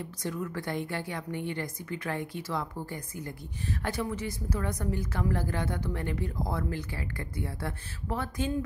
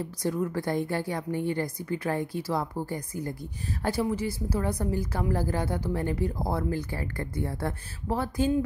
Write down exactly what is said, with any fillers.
ज़रूर बताइएगा कि आपने ये रेसिपी ट्राई की तो आपको कैसी लगी। अच्छा, मुझे इसमें थोड़ा सा मिल्क कम लग रहा था तो मैंने फिर और मिल्क ऐड कर दिया था। बहुत थिन